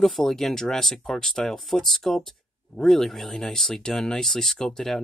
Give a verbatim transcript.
Beautiful, again, Jurassic Park style foot sculpt. Really, really nicely done, nicely sculpted out.